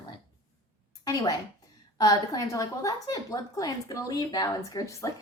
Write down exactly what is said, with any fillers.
Anyway, uh, the clans are like, well, that's it. Blood Clan's gonna leave now. And Scourge is like,